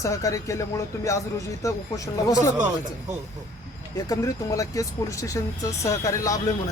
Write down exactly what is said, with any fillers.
सहकार्य केल्यामुळे तुम्ही आज रोजी इथं उपोषणाला बसला. हो हो एकंदरीत तुम्हाला केज पोलीस स्टेशनचं सहकार्य लाभलं म्हणा.